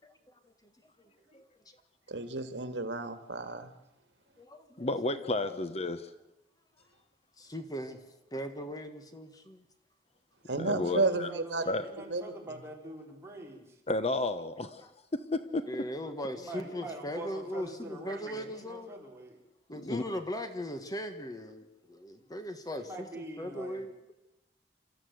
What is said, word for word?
They just ended round five. What weight class is this? Super featherweight or some shit. Ain't nothing featherweight about that. Nothing about that dude with the braids. At all. Yeah, it was like super like feather, it was super featherweight or something. The dude with the black is a champion. I think it's like super featherweight.